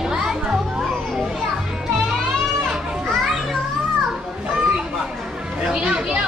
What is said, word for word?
Video, video.